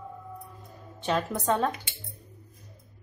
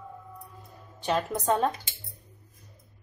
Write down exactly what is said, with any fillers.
chaat masala,